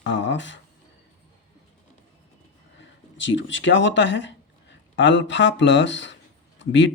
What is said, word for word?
of zeros क्या होता है, अल्फा प्लस बीटा